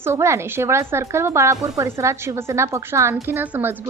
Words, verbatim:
सोहळ्याने Shewala circle व बाळापूर परिसरात शिवसेना पक्ष आणखीनच मजबूत